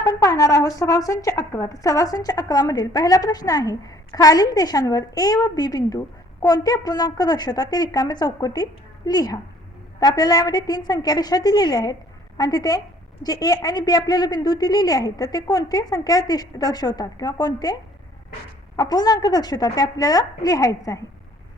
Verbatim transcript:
आपण पाहणार आहोत सराव संच अकरा. सराव संच अकरा मधील पहिला प्रश्न आहे, खालील देशांवर ए व बी बिंदू कोणते अपूर्णांक दर्शवतात ते रिकाम्या चौकटीत लिहा. तर आपल्याला यामध्ये तीन संख्या रेषा दिलेल्या आहेत आणि तिथे जे ए आणि बी आपल्याला बिंदू दिलेले आहेत तर ते कोणते संख्या दर्शवतात किंवा कोणते अपूर्णांक दर्शवतात ते आपल्याला लिहायचं आहे.